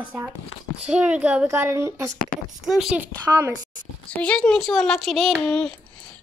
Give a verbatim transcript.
out. So here we go, we got an exclusive Thomas. So we just need to unlock it in.